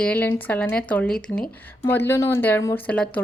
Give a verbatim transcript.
ಏಳೆಂಟು ಸಲನೇ ತೊಳಿತೀನಿ. ಮೊದಲು ಒಂದು ಎರಡು ಮೂರು ಸಲ ತೊಳಿ